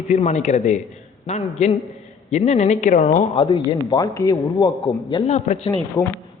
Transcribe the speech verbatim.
தீர்மானிக்கிறது. நான் என் என்ன நினைக்கிறேனோ அது என் வாழ்க்கையை உருவாக்கும். எல்லா பிரச்சனைக்கும்